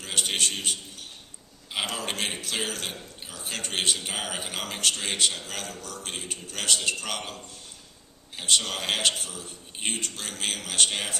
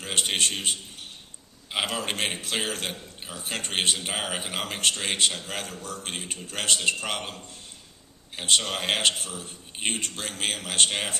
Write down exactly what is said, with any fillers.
addressed issues. I've already made it clear that our country is in dire economic straits. I'd rather work with you to address this problem. And so I asked for you to bring me and my staff